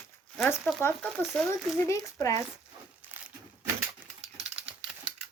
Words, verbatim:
Распаковка посылок из Алиэкспресс.